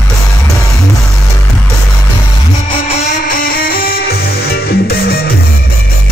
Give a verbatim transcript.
(no speech)